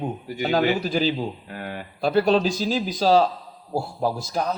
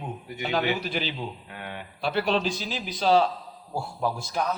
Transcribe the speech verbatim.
enam ribu tujuh ribu. Nah. Tapi kalau di sini bisa wah bagus sekali.